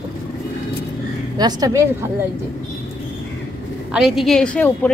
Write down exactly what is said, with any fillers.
গাছটা বেশ ভালো লাগছে। আর এদিকে এসে উপরে